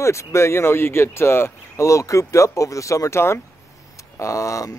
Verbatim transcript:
It's been, you know, you get uh, a little cooped up over the summertime. Um,